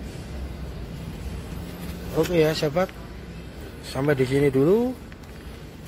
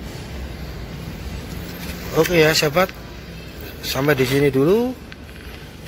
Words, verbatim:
Oke ya sahabat, sampai di sini dulu